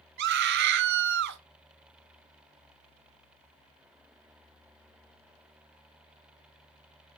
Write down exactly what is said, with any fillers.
(no speech)